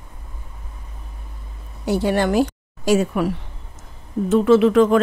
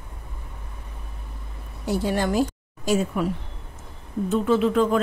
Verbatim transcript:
এইখানে আমি এই দেখুন দুটো দুটো করে